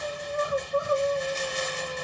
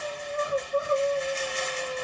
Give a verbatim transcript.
(no speech)